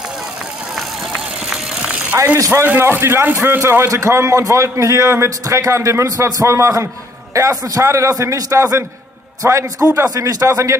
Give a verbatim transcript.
Eigentlich wollten auch die Landwirte heute kommen und wollten hier mit Treckern den Münzplatz voll machen. Erstens schade, dass sie nicht da sind. Zweitens gut, dass sie nicht da sind. Jetzt